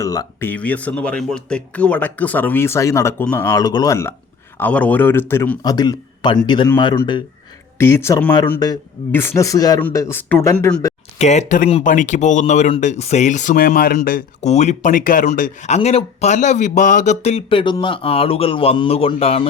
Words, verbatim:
ഉള്ള T V S എന്ന് പറയുമ്പോൾ തെക്ക് വടക്ക് സർവീസായി നടക്കുന്ന ആളുകളോ അല്ല. അവർ ഓരോരുത്തരും അതിൽ പണ്ഡിതന്മാരുണ്ട്, ടീച്ചർമാരുണ്ട്, ബിസിനസ്സുകാരുണ്ട്, സ്റ്റുഡൻ്റ് ഉണ്ട്, കാറ്ററിംഗ് പണിക്ക് പോകുന്നവരുണ്ട്, സെയിൽസ്മാൻമാരുണ്ട്, കൂലിപ്പണിക്കാരുണ്ട്. അങ്ങനെ പല വിഭാഗത്തിൽപ്പെടുന്ന ആളുകൾ വന്നുകൊണ്ടാണ്